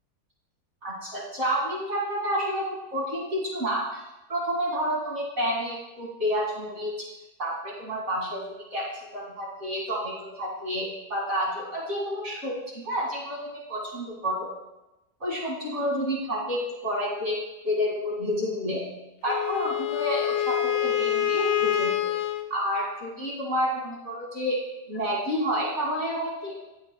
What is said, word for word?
আচ্ছা, চাউমিন রান্নাটা আসলে খুব কঠিন কিছু না। প্রথমে ধরো তুমি প্যানে একটু পেঁয়াজ মরিচ, তারপরে তোমার বাসায় যদি ক্যাপসিকাম থাকে, টমেটো থাকে, বা গাজর বা যে কোনো সবজি, হ্যাঁ, যেগুলো তুমি পছন্দ করো, ওই সবজিগুলো যদি থাকে একটু কড়াইতে তেলের উপর ভেজে নিলে, তারপর ওর ভিতরে ওর সাথে একটা ডিম দিয়ে ভেজে নিলে। আর যদি তোমার মনে করো যে ম্যাগি হয়, তাহলে হয় কি